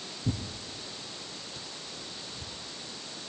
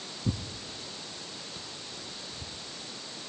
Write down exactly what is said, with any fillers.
(no speech)